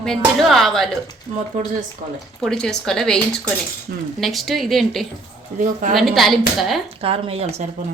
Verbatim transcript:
మెంతులు ఆవాలు పొడి చేసుకోవాలి పొడి చేసుకోవాలి వేయించుకొని నెక్స్ట్ ఇదేంటి ఇవన్నీ తాలింపుగా కారం వేయాలి సరిపోను